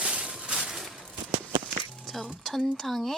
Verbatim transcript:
저 천장에